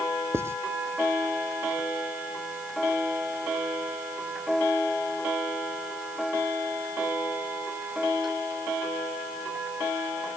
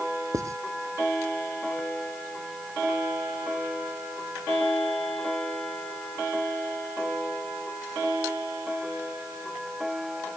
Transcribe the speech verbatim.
(no speech)